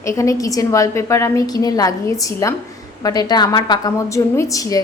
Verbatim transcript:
এখানে kitchen wallpaper আমি কিনে লাগিয়েছিলাম, বাট এটা আমার পাকামোর জন্যই ছিঁড়ে